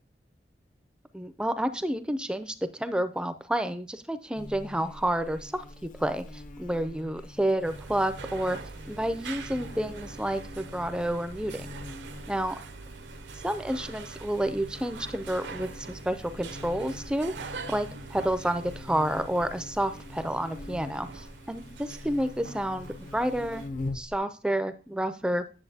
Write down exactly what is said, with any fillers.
Mm, Well, actually, you can change the timbre while playing just by changing how hard or soft you play, where you hit or pluck, or by using things like vibrato or muting. Now, some instruments will let you change timbre with some special controls too, like pedals on a guitar or a soft pedal on a piano. And this can make the sound brighter, softer, rougher,